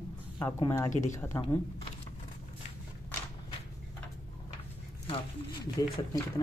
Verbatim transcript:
आपको मैं आगे दिखाता हूँ। आप देख सकते हैं कितना